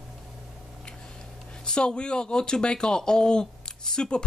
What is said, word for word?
So we are going to make our own super